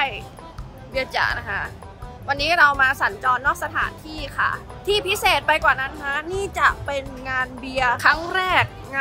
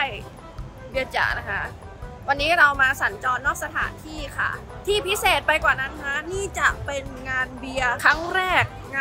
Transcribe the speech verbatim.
เวียดจ่านะคะวันนี้เรามาสัญจรนอกสถานที่ค่ะที่พิเศษไปกว่านั้นนะคะนี่จะเป็นงานเบียร์ครั้งแรก